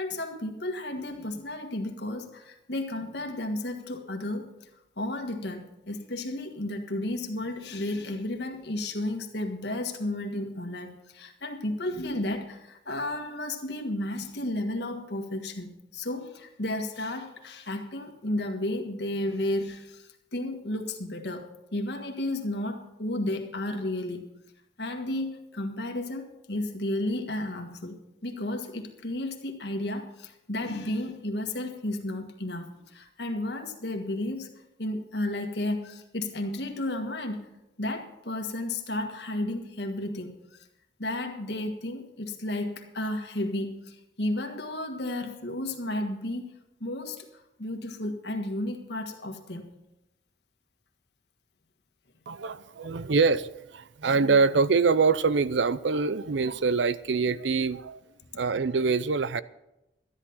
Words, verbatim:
And some people hide their personality because they compare themselves to others all the time, especially in the today's world where everyone is showing their best moment in online. And people feel that uh, must be match the level of perfection. So they start acting in the way they were think looks better, even it is not who they are really. And the comparison is really uh, harmful because it creates the idea that being yourself is not enough. And once they believes in uh, like a its entry to your mind, that person start hiding everything that they think it's like a heavy, even though their flaws might be most beautiful and unique parts of them. Yes, and uh, talking about some example means uh, like creative uh, individual